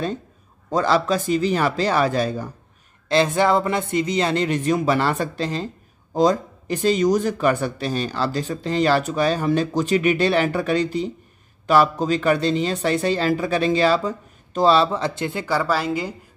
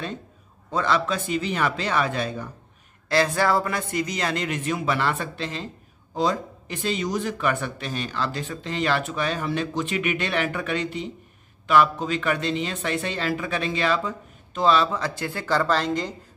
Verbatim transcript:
दें और आपका सीवी यहाँ पे आ जाएगा। ऐसे आप अपना सीवी यानी रिज्यूम बना सकते हैं और इसे यूज़ कर सकते हैं। आप देख सकते हैं ये आ चुका है। हमने कुछ ही डिटेल एंटर करी थी तो आपको भी कर देनी है। सही सही एंटर करेंगे आप तो आप अच्छे से कर पाएंगे।